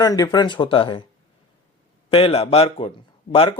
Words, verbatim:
Difference होता है। पहला बारकोड। बारकोड